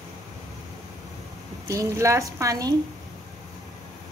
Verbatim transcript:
तीन गिलास पानी,